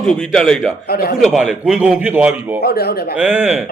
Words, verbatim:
ဆိုပြီးတက်လိုက်တာအခုတော့ဗာလေဂွင်ကုန်ဖြစ်သွားပြီပေါ့ဟုတ်တယ်ဟုတ်တယ်ဗျအဲ